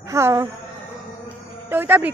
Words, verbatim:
Ờ. Tôi ta bị